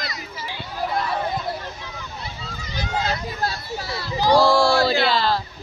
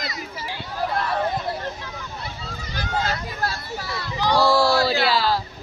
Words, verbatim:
Morya.